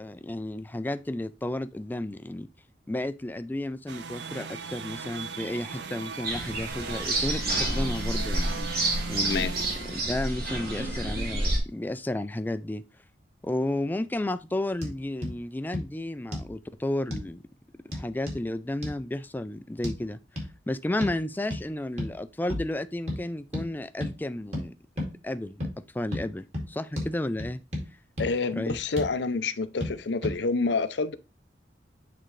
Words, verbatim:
آه، يعني الحاجات اللي اتطورت قدامنا، يعني بقت الأدوية مثلا متوفرة أكتر مثلا في أي حتة ممكن الواحد ياخدها، سهولة استخدامها برضه يعني. يعني ماشي. ده مثلا بيأثر عليها، بيأثر على الحاجات دي. وممكن مع تطور الج- الجينات دي مع وتطور الحاجات اللي قدامنا بيحصل زي كده. بس كمان ما ننساش انه الاطفال دلوقتي ممكن يكون اذكى من قبل، اطفال قبل، صح كده ولا ايه آه، رأيك؟ بص، لا انا مش متفق في النقطه دي. هم اطفال